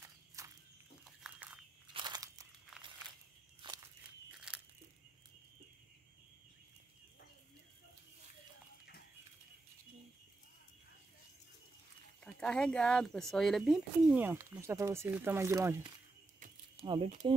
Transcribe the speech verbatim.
Tá carregado, pessoal. Ele é bem pequenininho, ó. Vou mostrar pra vocês o tamanho de longe. Ó, bem pequenininho.